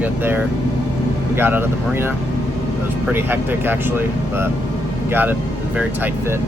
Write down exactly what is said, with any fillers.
Get there, we got out of the marina. It was pretty hectic actually, but we got it. It was a very tight fit.